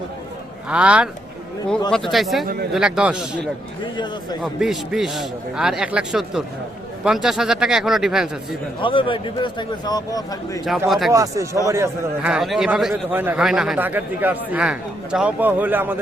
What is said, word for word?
আর কত চাইছে? দুই লাখ দশ, ও বিশ বিশ আর এক লাখ সত্তর, পঞ্চাশ হাজার টাকা এখনো ডিফারেন্স আছে। হ্যাঁ, এভাবে হয় না, হয় না। ঢাকার দিকে আসছি, হ্যাঁ, চাওয়া পাওয়া হলে আমাদের